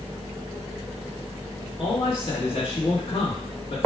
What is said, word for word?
All I've said is that she won't come, but